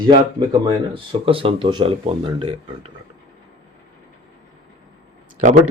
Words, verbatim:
ఆధ్యాత్మికమైన సుఖ సంతోషాలు పొందండి అంటున్నాడు. కాబట్టి